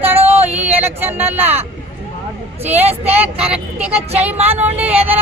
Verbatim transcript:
ఈ ఎలక్షన్ల చేస్తే కరెక్ట్ గా చేయమానండి.